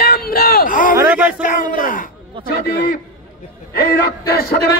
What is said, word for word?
আমরা যদি এই রক্তের সাথে